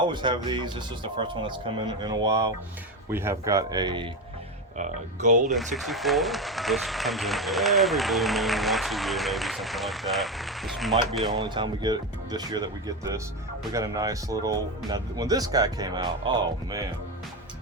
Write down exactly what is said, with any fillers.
I always have these. This is the first one that's come in in a while. We have got a uh, gold N sixty-four. This comes in every blue moon, once a year maybe, something like that. This might be the only time we get it this year that we get this. We got a nice little, now when this guy came out, oh man,